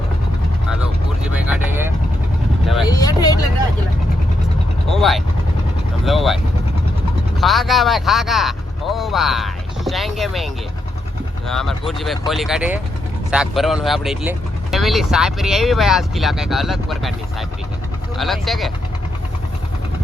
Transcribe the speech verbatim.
હાલો કુરજીભાઈ કાઢે છે ઓ ભાઈ સમજો ભાઈ ખાગા ભાઈ ખાગા ઓ ભાઈ શેંગે મેંગે અમાર કુરજીભાઈ ખોલી કાઢે શાક ભરવાનું હોય આપણે એટલે ફેમિલી સાયપરી આવી ભાઈ આજ કિલા કઈક અલગ પ્રકારની સાયપરી છે અલગ છે કે